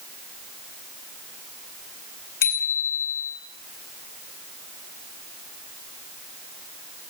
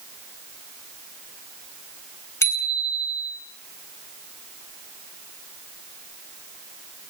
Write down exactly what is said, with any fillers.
(no speech)